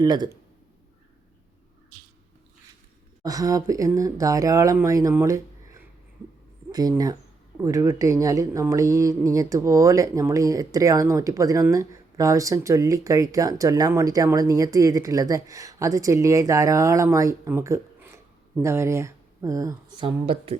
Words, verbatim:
ഉള്ളത്. വഹാബ് എന്ന് ധാരാളമായി നമ്മൾ പിന്നെ ഉരുവിട്ട് കഴിഞ്ഞാൽ നമ്മൾ ഈ നിയത്ത് പോലെ നമ്മൾ ഈ എത്രയാണ് നൂറ്റി പതിനൊന്ന് പ്രാവശ്യം ചൊല്ലി കഴിക്കാൻ ചൊല്ലാൻ വേണ്ടിയിട്ട് നമ്മൾ നിയത്ത് ചെയ്തിട്ടുള്ളത്, അത് ചൊല്ലിയായി ധാരാളമായി നമുക്ക് എന്താ പറയുക സമ്പത്ത്